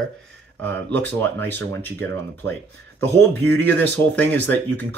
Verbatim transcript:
Uh, looks a lot nicer once you get it on the plate. The whole beauty of this whole thing is that you can